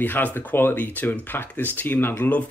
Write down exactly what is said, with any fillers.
He has the quality to impact this team, and I'd love